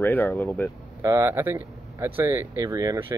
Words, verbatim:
radar a little bit. Uh, I think I'd say Avery Anderson.